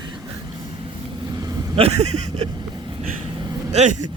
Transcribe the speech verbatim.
เอ้ย